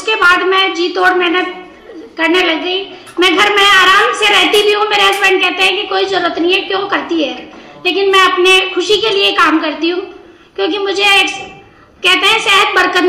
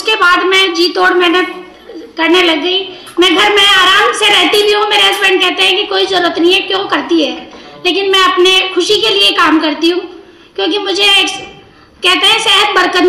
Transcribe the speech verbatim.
उसके बाद मैं जी तोड़ मेहनत करने लग गई। मैं घर में आराम से रहती भी हूँ। मेरे हस्बैंड कहते हैं कि कोई जरूरत नहीं है, क्यों करती है, लेकिन मैं अपने खुशी के लिए काम करती हूँ, क्योंकि मुझे कहते हैं सेहत बरकत